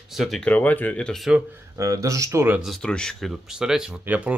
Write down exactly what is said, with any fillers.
с этой кроватью. Это все, даже шторы от застройщика идут. Представляете, вот я просто